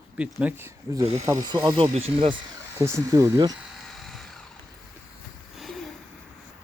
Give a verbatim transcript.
bitmek üzere. Tabii su az olduğu için biraz kesinti oluyor.